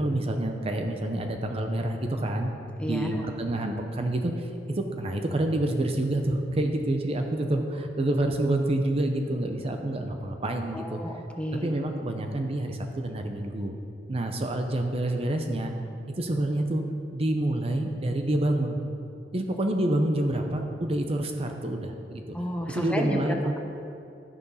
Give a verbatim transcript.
misalnya kayak misalnya ada tanggal merah gitu kan, di Iya. pertengahan pekan gitu, itu nah itu kadang dia beres-beres juga tuh, kayak gitu. Jadi aku tetep tetep harus ngebantuin juga gitu, nggak bisa aku nggak ngapa-ngapain gitu. Oh, Tapi oke. memang kebanyakan di hari Sabtu dan hari Minggu. Nah, soal jam beres-beresnya, itu sebenarnya tuh dimulai dari dia bangun. Jadi pokoknya dia bangun jam berapa, udah itu harus start tuh udah, gitu. Oh, Itu dia udah selesai jam mulai berapa, Kak?